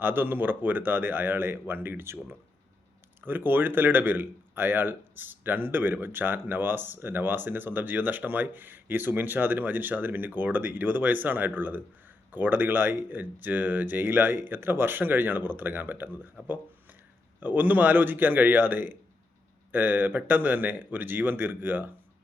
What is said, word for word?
അതൊന്നും ഉറപ്പുവരുത്താതെ അയാളെ വണ്ടി ഇടിച്ചു കൊന്നു. ഒരു കോഴിത്തലയുടെ പേരിൽ അയാൾ രണ്ടുപേരും ഷാൻ നവാസ് നവാസിന് സ്വന്തം ജീവൻ നഷ്ടമായി. ഈ സുമിൻ ഷാദിനും അജിൻ ഷാദിനും പിന്നെ കോടതി ഇരുപത് വയസ്സാണ് ആയിട്ടുള്ളത്. കോടതികളായി ജയിലായി എത്ര വർഷം കഴിഞ്ഞാണ് പുറത്തിറങ്ങാൻ പറ്റുന്നത്. അപ്പോൾ ഒന്നും ആലോചിക്കാൻ കഴിയാതെ പെട്ടെന്ന് തന്നെ ഒരു ജീവൻ തീർക്കുക,